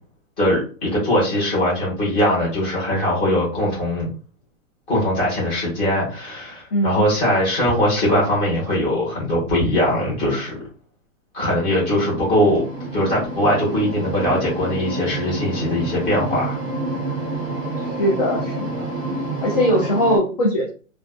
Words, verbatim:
的一个作息是完全不一样的，就是很少会有共同共同在线的时间，然后嗯在生活习惯方面也会有很多不一样，就是可能也就是不够，就是在国外就不一定能够了解国内一些实时信息的一些变化。是的，是的，而且有时候会觉